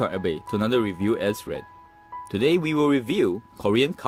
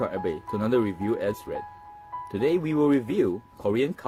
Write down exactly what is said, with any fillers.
Abe to another review as read. Today we will review Korean